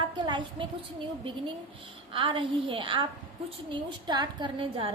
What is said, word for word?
आपके लाइफ में कुछ न्यू बिगिनिंग आ रही है, आप कुछ न्यू स्टार्ट करने जा रहे हैं।